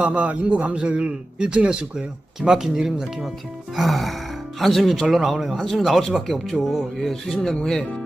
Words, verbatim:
아마 인구 감소율 일 등 했을 거예요. 기막힌 일입니다. 기막힌. 하... 한숨이 절로 나오네요. 한숨이 나올 수밖에 없죠. 예, 수십 년 후에